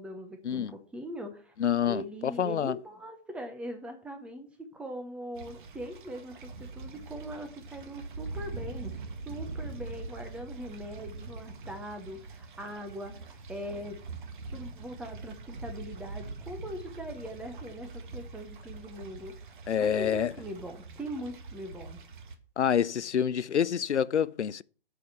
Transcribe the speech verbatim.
Mudamos aqui um Hum. pouquinho, Não, pode ele ele falar. mostra exatamente como tem mesmo essas pessoas e como elas se saíram super bem, super bem, guardando remédio, enlatado, água, eh, tudo voltado pra sustentabilidade. Como ajudaria, né, ter essas pessoas do fim do mundo? Mas tem muito É. filme bom, tem muito filme bom. Ah, esses filmes de esses fi é o que eu penso.